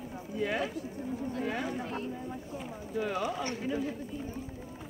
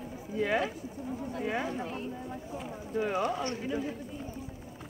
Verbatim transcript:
Je? Je? To jo, ale